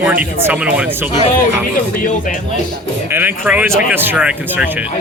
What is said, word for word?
Or you can summon one and still do the full combo. And then Crow is because sure I can search it.